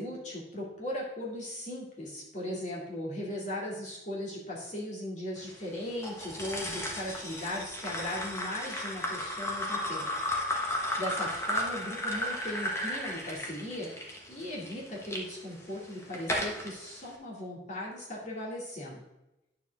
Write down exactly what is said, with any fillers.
útil propor acordos simples, por exemplo, revezar as escolhas de passeios em dias diferentes ou buscar atividades que agradem mais de uma pessoa ao mesmo tempo. Dessa forma, o grupo mantém o clima de parceria e evita aquele desconforto de parecer que só uma vontade está prevalecendo.